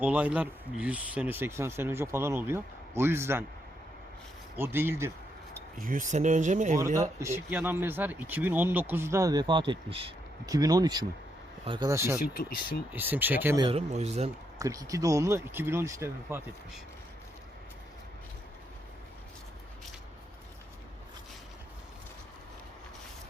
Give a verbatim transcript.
olaylar yüz sene seksen sene önce falan oluyor. O yüzden o değildir. yüz sene önce mi? Bu Evliya... arada ışık yanan mezar iki bin on dokuzda vefat etmiş. iki bin on üç mü? Arkadaşlar isim, isim, isim çekemiyorum yapmadan. O yüzden. kırk iki doğumlu, iki bin on üçte vefat etmiş.